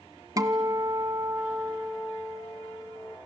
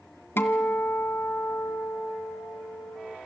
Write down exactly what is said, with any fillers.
(no speech)